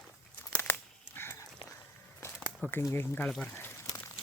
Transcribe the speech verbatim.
Okay, இங்கே இங்கால பாருங்கள்.